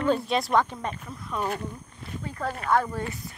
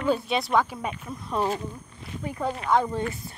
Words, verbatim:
I was just walking back from home because I was